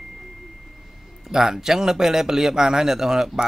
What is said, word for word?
bạn chẳng nó pe le pe le ban hay là bà